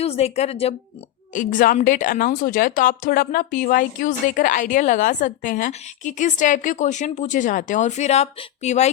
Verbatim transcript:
cues देखकर जब exam date announce हो जाए तो आप थोड़ा अपना पी वाई क्यूज़ देकर आइडिया लगा सकते हैं कि किस टाइप के क्वेश्चन पूछे जाते हैं, और फिर आप पी वाई